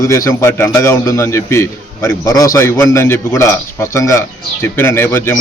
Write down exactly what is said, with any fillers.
Telugu Desam party అండగా ఉంటుందని చెప్పి మరి భరోసా ఇవ్వండి అని చెప్పి కూడా స్పష్టంగా చెప్పిన నేపథ్యం